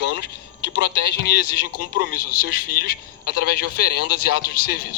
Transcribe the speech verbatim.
que protegem e exigem compromisso dos seus filhos através de oferendas e atos de serviço.